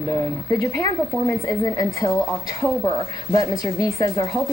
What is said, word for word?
The Japan performance isn't until October, but Mister V says they're hoping